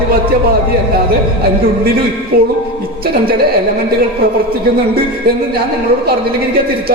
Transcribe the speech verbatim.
പച്ചപാതി അല്ലാതെ അതിൻ്റെ ഉള്ളിലും ഇപ്പോഴും ഇത്തരം ചില എലമെന്റുകൾ പ്രവർത്തിക്കുന്നുണ്ട് എന്ന് ഞാൻ നിങ്ങളോട് പറഞ്ഞില്ലെങ്കിൽ എനിക്ക് തിരിച്ചു